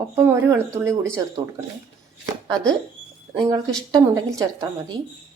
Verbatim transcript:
ഒപ്പം ഒരു വെളുത്തുള്ളി കൂടി ചേർത്ത് കൊടുക്കണം. അത് നിങ്ങൾക്ക് ഇഷ്ടമുണ്ടെങ്കിൽ ചേർത്താൽ മതി.